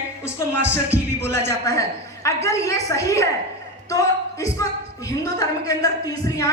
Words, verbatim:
उसको मास्टर की भी बोला जाता है। अगर ये सही है तो इसको हिंदू धर्म के अंदर तीसरी